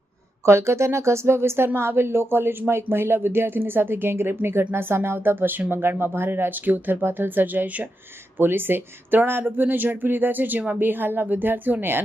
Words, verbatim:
કોલકાતાના કસ્બા વિસ્તારમાં આવેલ લો કોલેજમાં એક મહિલા વિદ્યાર્થીની સાથે ગેંગરેપની ઘટના સામે આવતા પશ્ચિમ બંગાળમાં ભારે રાજકીય ઉથલપાથલ સર્જાઈ છે. પોલીસે ત્રણ આરોપીઓને ઝડપી લીધા છે, જેમાં બે હાલના વિદ્યાર્થીઓને